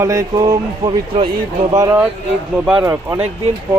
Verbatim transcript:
আসসালামু আলাইকুম, পবিত্র ঈদ মোবারক। ঈদ মোবারক। অনেকদিন পর